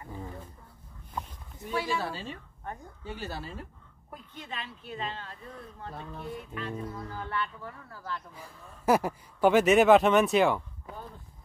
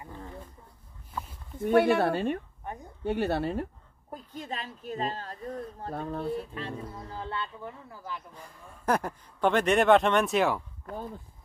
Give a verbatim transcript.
एक्लै जाने नि एक्लै जाने नि खोइ के जान के जान हजुर म त के थाहा छैन न लाटो भन्नु न बाटो भन्नु तपाई धेरै बाटो मान्छे हो